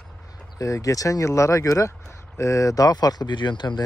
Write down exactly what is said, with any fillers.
e, geçen yıllara göre e, daha farklı bir yöntemden